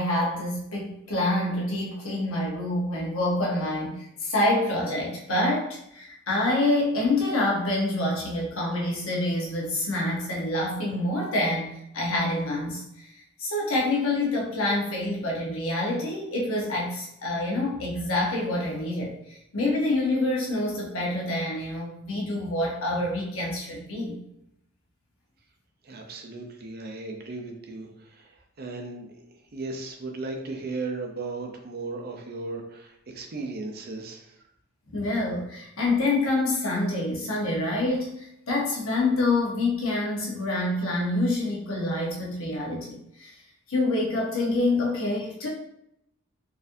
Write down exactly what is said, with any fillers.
I have this big plan to deep clean my room and work on my side project, but I ended up binge watching a comedy series with snacks and laughing more than I had in months. So technically the plan failed, but in reality it was ex- uh, you know exactly what I needed. Maybe the universe knows it better than you know we do what our weekends should be. Absolutely, I agree with you. And yes, would like to hear about more of your experiences. Well, and then comes Sunday, Sunday, right? That's when the weekend's grand plan usually collides with reality. You wake up thinking, okay,